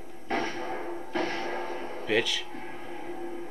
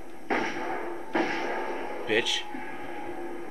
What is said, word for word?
Bitch.